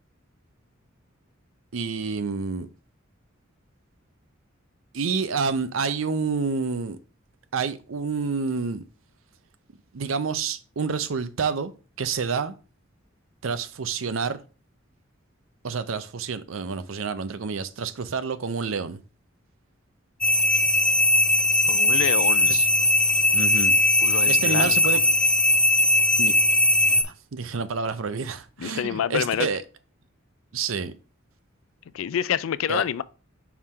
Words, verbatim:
Y, y am, hay un, hay un, digamos, un resultado que se da tras fusionar, o sea, tras fusion, eh, bueno, fusionarlo, entre comillas, tras cruzarlo con un león. Con un león. Es- Ujú. Uno es Este animal se puede... blanco. Mi- Mierda, dije una palabra prohibida. Este animal, pero menos. Este... Sí. Que dices que asume que era un Eh, animal.